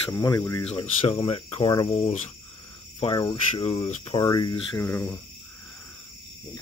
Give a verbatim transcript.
some money with these, like sell them at carnivals, fireworks shows, parties, you know.